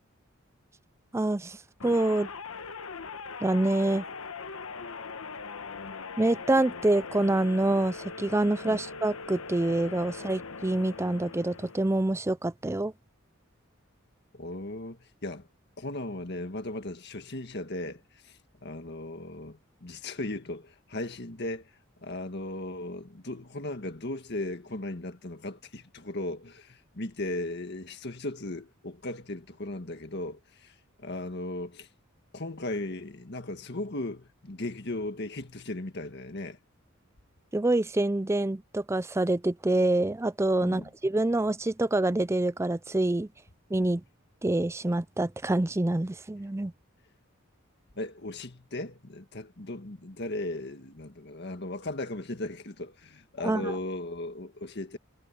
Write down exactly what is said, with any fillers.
あ、そうだね。名探偵コナンの赤眼のフラッシュバックっていう映画を最近見たんだけど、とても面白かったよ。おー、いや、コナンはね、まだまだ初心者で、あの、実を言うと、配信で、あの、どコナンがどうしてコナンになったのかっていうところを見て、一つ一つ追っかけてるところなんだけど、あの、今回、なんかすごく劇場でヒットしてるみたいだよね。すごい宣伝とかされてて、あとなんかうん。自分の推しとかが出てるからつい見に行ってしまったって感じなんですよね。え、推しってたど、誰なんだかな、あの、わかんないかもしれないけれど、あの、あ、教えて。